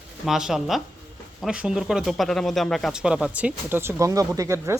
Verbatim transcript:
মাশাআল্লাহ, অনেক সুন্দর করে দোপাট্টার মধ্যে আমরা কাজ করা পাচ্ছি। এটা হচ্ছে গঙ্গা বুটিকের ড্রেস।